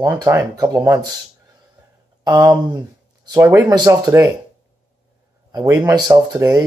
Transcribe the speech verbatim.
long time, a couple of months. Um, so I weighed myself today. I weighed myself today.